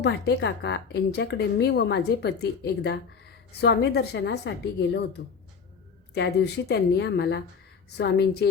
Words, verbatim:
भाटे काका यांच्याकडे मी व माझे पती एकदा स्वामी दर्शनासाठी गेलो होतो. त्या दिवशी त्यांनी आम्हाला स्वामींची